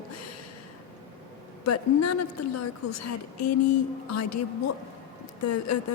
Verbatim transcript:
But none of the locals had any idea what the, uh, the